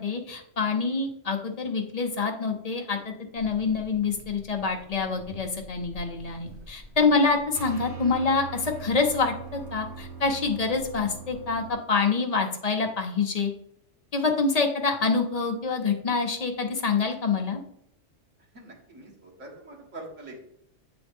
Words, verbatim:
ते पाणी अगोदर विकले जात नव्हते. आता तर त्या नवीन-नवीन बिसलरीच्या बाटल्या वगैरे असं काही निघालेलं आहे. तर मला आता सांगा तुम्हाला असं खरंच वाटतं का? का अशी गरज भासते का? का पाणी वाचवायला पाहिजे? किंवा तुमचा एखादा अनुभव किंवा घटना अशी एखादी सांगाल का मला? नक्की. मी स्वतःचं माझं पर्सनल